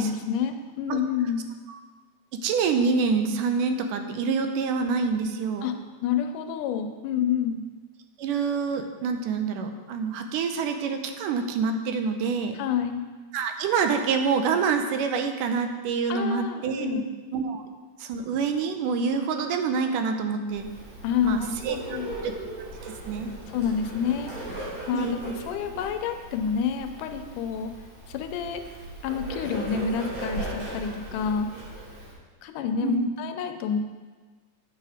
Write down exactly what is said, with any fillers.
ですね。うんうあ、んうん。その、いちねん、にねん、さんねんとかっている予定はないんですよ。あ、なるほど。うんうん。いる、なんて言うんだろう、あの、派遣されてる期間が決まってるので、はい。まあ、今だけもう我慢すればいいかなっていうあのもあって、あ、うん。もう、その上にもう言うほどでもないかなと思って、あまあ、静あ。観するって感じですね。そうなんですね。まあ、でもそういう場合であってもね、やっぱりこう、それであの給料をね、無駄遣いしちゃったりとか、かなりね、もっうん。たいないと思